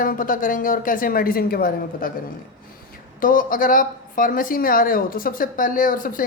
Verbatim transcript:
में पता करेंगे और कैसे मेडिसिन के बारे में पता करेंगे। तो अगर आप फार्मेसी में आ रहे हो तो सबसे पहले और सबसे